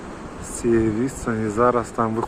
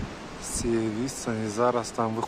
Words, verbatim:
з цієї відстані. Зараз там виходить